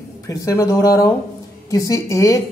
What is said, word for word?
फिर से मैं दोहरा रहा हूं, किसी एक